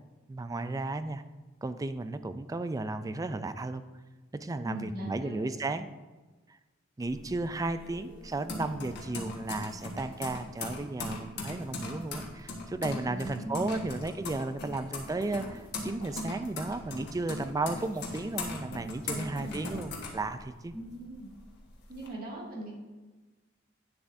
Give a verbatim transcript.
Mà ngoài ra á nha, công ty mình nó cũng có cái giờ làm việc rất là lạ luôn, đó chính là làm việc Ừm, từ là bảy giờ sao? rưỡi sáng, nghỉ trưa hai tiếng, sau đó năm giờ chiều là sẽ tan ca. Trời ơi, cái giờ mình thấy mình hông hiểu luôn á. Trước đây mình làm trên thành phố á, thì mình thấy cái giờ là người ta làm thường tới, ơ, chín giờ sáng gì đó, và nghỉ trưa là tầm ba mươi phút, một tiếng thôi, nhưng đằng này nghỉ trưa tới hai tiếng luôn, lạ thiệt chứ. Ừm. Nhưng mà đó mình nghĩ